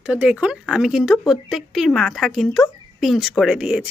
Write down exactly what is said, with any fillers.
তো দেখুন আমি কিন্তু প্রত্যেকটির মাথা কিন্তু পিঞ্চ করে দিয়েছি।